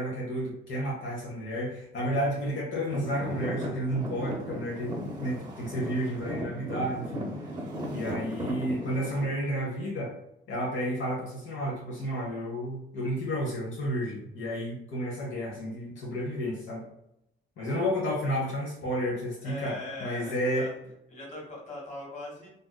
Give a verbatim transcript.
que é doido, quer matar essa mulher. Na verdade, tipo, ele quer transar com a mulher, só que ele não pode, porque a mulher tem, né, tem que ser virgem pra engravidar, enfim. E aí, quando essa mulher engravida, ela pega e fala pra essa senhora, tipo assim, olha, eu, eu menti pra você, eu não sou virgem. E aí começa a guerra, assim, de sobrevivência, sabe? Mas eu não vou contar o final, porque é um spoiler pra você assistir, cara. Mas É, eu já, é. eu já tô, tá- tava quase